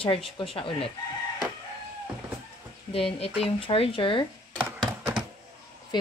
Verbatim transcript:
charge ko siya ulit. Then, ito yung charger.